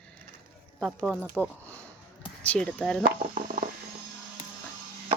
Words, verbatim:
പപ്പ വന്നപ്പോൾ ഇച്ചി എടുത്തായിരുന്നു.